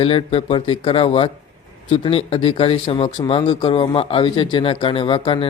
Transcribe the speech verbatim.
ballot પેપરથી કરાવવા ચૂંટણી અધિકારી સમક્ષ માંગ કરવામાં આવી છે, જેના કારણે વાંકાનેર